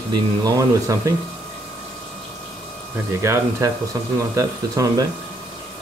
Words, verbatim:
in line with something, maybe a garden tap or something like that for the time being.